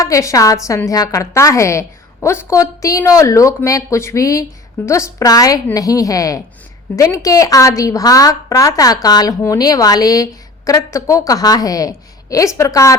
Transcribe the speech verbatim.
के साथ संध्या करता है उसको तीनों लोक में कुछ भी दुष्प्राय नहीं है। दिन के आदि भाग प्रातःकाल होने वाले कृत्य को कहा है। इस प्रकार